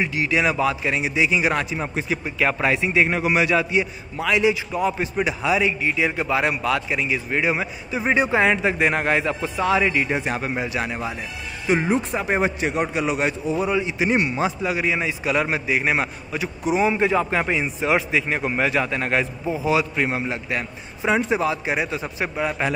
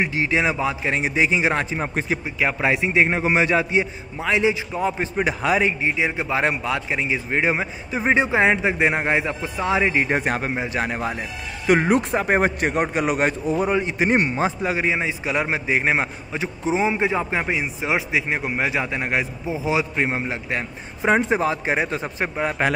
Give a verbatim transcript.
Detail में बात करेंगे, देखेंगे रांची में आपको इसकी क्या प्राइसिंग देखने को मिल जाती है, माइलेज, टॉप स्पीड, हर एक डिटेल के बारे में बात करेंगे इस वीडियो में। तो वीडियो को एंड तक देना गाइज, आपको सारे डिटेल्स यहाँ पे मिल जाने वाले हैं। तो लुक्स आप एक बार चेकआउट कर लो गाइज, ओवरऑल इतनी मस्त लग रही है ना इस कलर में देखने में, और जो क्रोम के जो आपको यहाँ पे इंसर्ट्स देखने को मिल जाते हैं ना गाइज, बहुत प्रीमियम लगते हैं। फ्रंट से बात करें तो सबसे बड़ा पहले